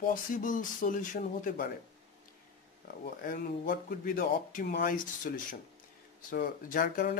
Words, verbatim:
possible solution hote pare and what could be the optimized solution. So jar karone